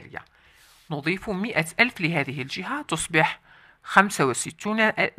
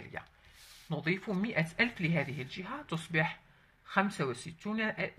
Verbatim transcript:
نضيف مئة ألف لهذه الجهة تصبح خمسة وستون